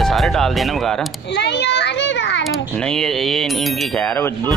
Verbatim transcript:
सारे डाल देना बघार नहीं, नहीं ये, ये इनकी खैर है।